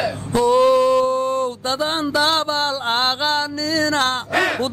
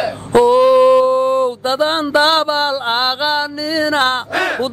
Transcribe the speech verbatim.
Oh, dadan dabal aganina.